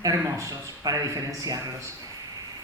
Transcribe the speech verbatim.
hermosos para diferenciarlos.